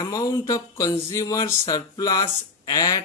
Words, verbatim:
amount of consumer surplus at